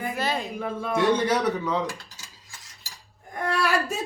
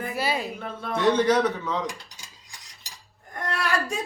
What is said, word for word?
جاي تقول لي جايبك النهارده